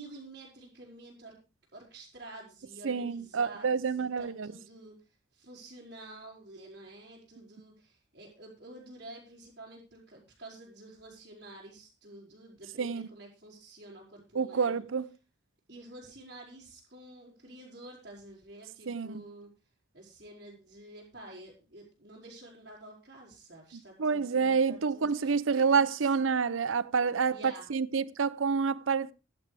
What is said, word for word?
milimetricamente or orquestrados e Sim, organizados. Sim, é maravilhoso. Tudo funcional, não é? É tudo... É, eu, eu adorei, principalmente por, por causa de relacionar isso tudo, de aprender Sim. como é que funciona o corpo o humano. corpo. E relacionar isso com o criador, estás a ver? Sim. Tipo, a cena de, epá, eu, eu não deixou nada ao caso, sabes? Está pois tudo, é, e tu tudo conseguiste relacionar a, par, a yeah. parte científica com a parte